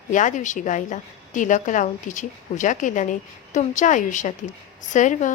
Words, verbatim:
या दिवशी गायीला तिलक लावून तिची पूजा केल्याने तुमच्या आयुष्यातील सर्व